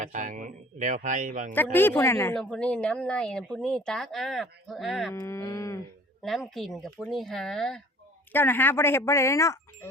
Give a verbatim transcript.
ทางเลี้ยวไผ่บางจักปีผู้นั้นน่ะน้ำผู้นี้น้ำในน้ำผู้นี้ตากอาบเพื่ออาบน้ำกินกับผู้นี้หาเจ้าน่ะหาบ่ได้เฮ็ดบ่ได้เนาะ